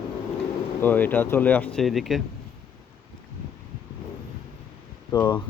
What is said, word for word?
তো এটা চলে আসছে এইদিকে। তো